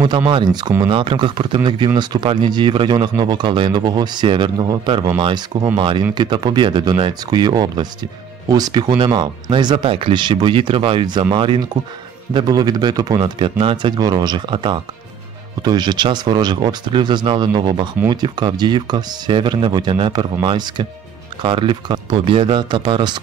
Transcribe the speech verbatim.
У Тамаринському напрямках противник вів наступальні дії в районах Новокалинового, Сєверного, Первомайського, Мар'їнки та Побєди Донецької області. Успіху не мав. Найзапекліші бої тривають за Мар'їнку, де було відбито понад п'ятнадцять ворожих атак. У той же час ворожих обстрілів зазнали Новобахмутівка, Авдіївка, Сєверне, Водяне, Первомайське, Карлівка, Побєда та Парасково.